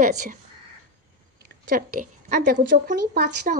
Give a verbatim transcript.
আছে চারটে। আর দেখো যখনই পাঁচটা